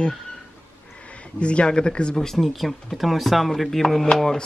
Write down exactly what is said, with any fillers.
из ягодок из брусники. Это мой самый любимый морс.